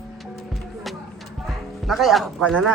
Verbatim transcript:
Nakaya ka na na.